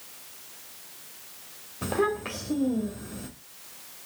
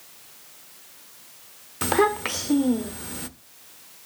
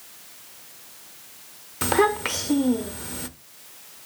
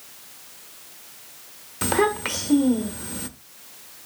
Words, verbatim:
Puppy.